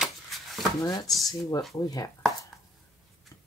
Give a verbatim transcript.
Let's see what we have.